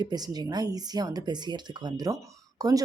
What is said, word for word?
பிசைஞ்சிங்கன்னா ஈஸியாக வந்து பிசையறதுக்கு வந்துடும். கொஞ்சம்